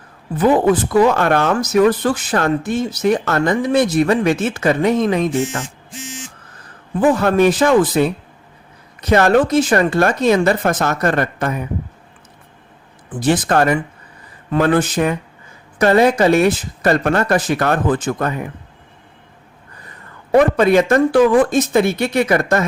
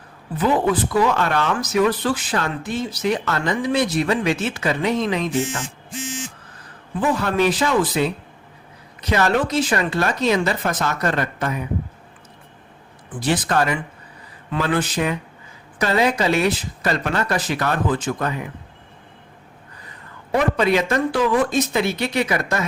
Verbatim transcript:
वो उसको आराम से और सुख शांति से आनंद में जीवन व्यतीत करने ही नहीं देता। वो हमेशा उसे ख्यालों की श्रृंखला के अंदर फंसा कर रखता है, जिस कारण मनुष्य कलह कलेश कल्पना का शिकार हो चुका है। और प्रयत्न तो वो इस तरीके के करता है